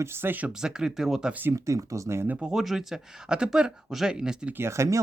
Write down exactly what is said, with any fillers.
все, щоб закрити рота всім тим, хто з нею не погоджується. А тепер вже і настільки я хамєл,